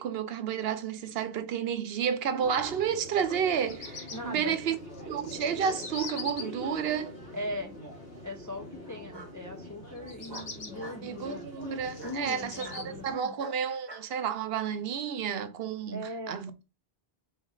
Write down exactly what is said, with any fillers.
comer o carboidrato necessário para ter energia, porque a bolacha não ia te trazer Nada. benefício cheio de açúcar, gordura. É, é só o que tem, é açúcar e, e gordura. É, nessas horas é bom comer um, sei lá, uma bananinha com é.